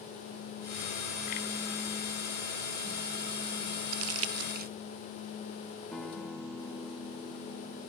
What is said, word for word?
(no speech)